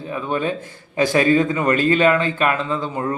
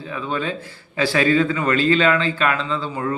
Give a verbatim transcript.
അതുപോലെ ശരീരത്തിന് വെളിയിലാണ് ഈ കാണുന്നത് മുഴുവൻ